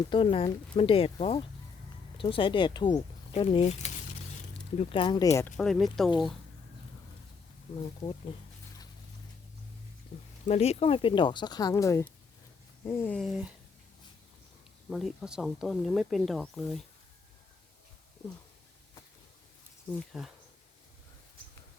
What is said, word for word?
ต้นนั้นมันแดดปะสงสัยแดดถูกต้นนี้อยู่กลางแดดก็เลยไม่โตมังคุดเนี่ยมะลิก็ไม่เป็นดอกสักครั้งเลยเอ๊ะมะลิก็สองต้นยังไม่เป็นดอกเลยนี่ค่ะ